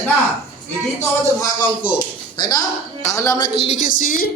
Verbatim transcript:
না, এটাই তো আমাদের ভাগ অঙ্ক, তাই না? তাহলে আমরা কি লিখেছি?